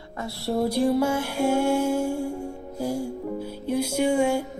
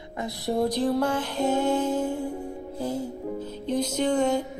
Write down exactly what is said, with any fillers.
I showed you my hand, you still let